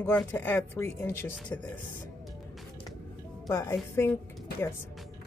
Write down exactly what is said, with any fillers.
I'm going to add three inches to this, but I think, yes,